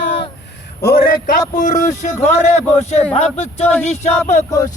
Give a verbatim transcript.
ওরে কাপুরুষ ঘরে বসে ভাবছো হিসাব